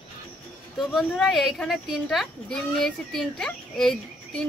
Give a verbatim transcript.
তো বন্ধুরা এইখানে তিনটা ডিম নিয়েছি, তিনটে এই তিন